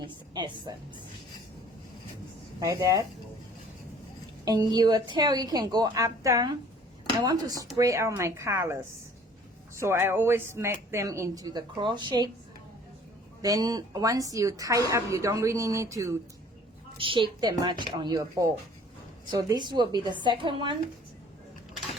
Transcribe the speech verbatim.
essence. Like that. And your tail, you can go up, down. I want to spread out my colors. So I always make them into the cross shape. Then once you tie up, you don't really need to shape that much on your bowl. So this will be the second one.